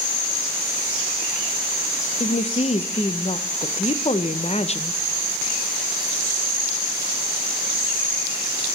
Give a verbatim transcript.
Even if these be not the people you imagine.